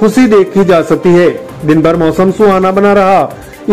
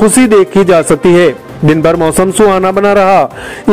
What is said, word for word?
खुशी देखी जा सकती है। दिन भर मौसम सुहाना बना रहा।